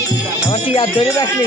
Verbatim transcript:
আমার টিয়ার ধরে রাখলি